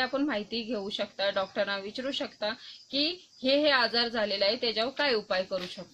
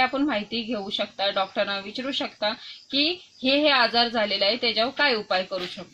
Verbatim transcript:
आपण माहिती घेऊ शकता, डॉक्टरांना विचारू शकता की हे हे आजार झालेला आहे, त्याच्यावर काय उपाय करू शकतो।